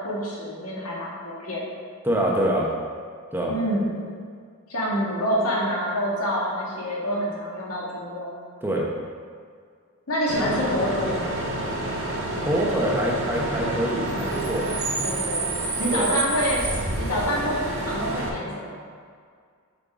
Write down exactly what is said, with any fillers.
都市里面还蛮普遍的。对啊，对啊，对啊，嗯，像卤肉饭啊、豆燥啊那些都很常用到猪肉。对，那你喜欢吃火腿吗？火腿还还还可以，还不错。你早上会，你早上通常都会点什么？